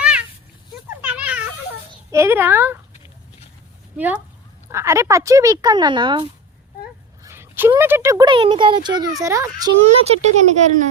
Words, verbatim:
ఏదిరా అరే పచ్చి వీక్కండి అన్న. చిన్న చెట్టుకు కూడా ఎన్ని కాయలు వచ్చాయో చూసారా? చిన్న చెట్టుకి ఎన్ని కాయలు ఉన్నాయి.